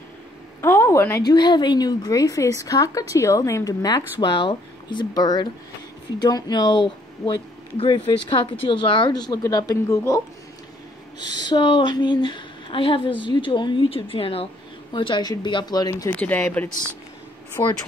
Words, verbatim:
Oh, and I do have a new gray-faced cockatiel named Maxwell. He's a bird. If you don't know what gray-faced cockatiels are, just look it up in Google. So, I mean, I have his YouTube own YouTube channel, which I should be uploading to today, but it's four twenty.